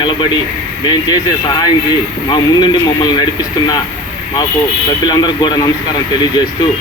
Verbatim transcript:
నిలబడి మేము చేసే సహాయానికి మా ముందుండి మమ్మల్ని నడిపిస్తున్న మాకు సభ్యులందరికీ కూడా నమస్కారం తెలియజేస్తూ